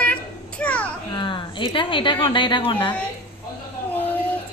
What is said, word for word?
এটা এটা কোনটা এটা কোনটা